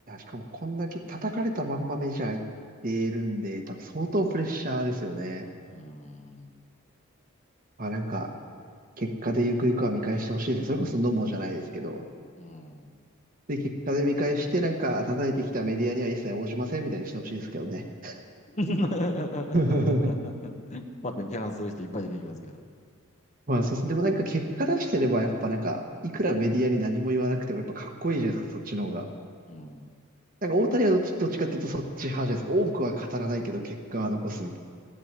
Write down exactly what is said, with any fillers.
いや、しかもこんだけ叩かれたまんまメジャー行ってるんで、多分相当プレッシャーですよね。うん。まあなんか、結果でゆくゆくは見返してほしいです。それこそノモじゃないですけど。うん。で、結果で見返して、なんか、叩いてきたメディアには一切応じませんみたいにしてほしいですけどね。また批判する人いっぱい出てきますけど。まあそうです。でもなんか結果出してれば、やっぱなんか、いくらメディアに何も言わなくても、やっぱかっこいいじゃないですか、そっちの方が。うん。なんか大谷はどっちどっちかっていうとそっち派じゃないですか。多くは語らないけど、結果は残す。